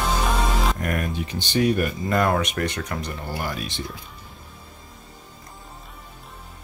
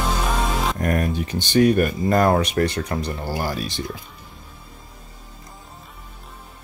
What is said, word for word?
And you can see that now our spacer comes in a lot easier.